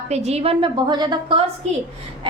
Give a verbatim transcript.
आपके जीवन में बहुत ज़्यादा कर्ज की